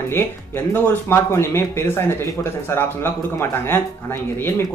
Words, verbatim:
எந்த ஒரு ஸ்மார்ட் போன்லயுமே பெருசா இந்த டெலிபோட்டோ சென்சார் ஆப்ஷன்லாம் கொடுக்க மாட்டாங்க. ஆனா இங்க Realme